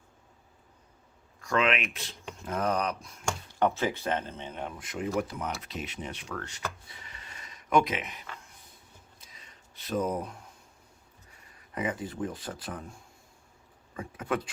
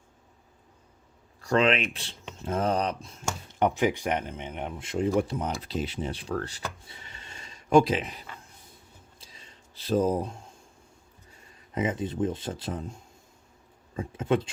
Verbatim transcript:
Cripes. Uh, I'll fix that in a minute. I'm going to show you what the modification is first. Okay. So, I got these wheel sets on. I put the